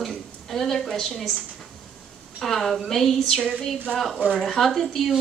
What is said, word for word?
Okay. Another question is, uh, may survey ba, or how did you